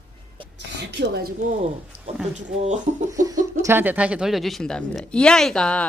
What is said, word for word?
잘 키워가지고 꽃도 주고 저한테 다시 돌려주신답니다. 이 아이가